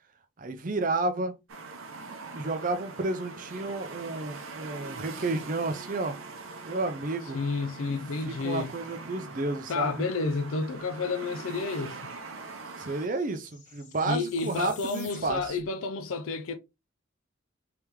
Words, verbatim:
Aí virava e jogava um presuntinho, um, um requeijão assim, ó. Meu amigo. Sim, sim, entendi. Uma coisa dos deuses, tá, sabe? Tá, beleza. Então teu café da manhã seria isso. Seria isso. Básico, e, e rápido e fácil. E pra tu almoçar, tu ia querer